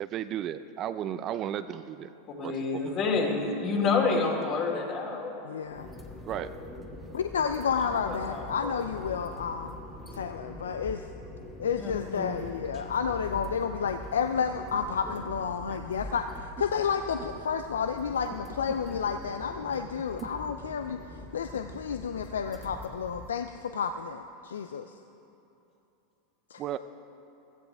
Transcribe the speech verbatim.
If they do that, I wouldn't. I wouldn't let them do that. Well, then you know they gonna blur it out. Yeah. Right. We know you're gonna have our back. I know you will, um, Taylor. But it's it's just that. Yeah. I know they're gonna they gonna be like every level. I'm popping the blow on. Like yes, I. Cause they like the first of all they be like to play with me like that. And I'm like, dude, I don't care if you listen. Please do me a favor and pop the balloon. Thank you for popping it. Jesus. Well.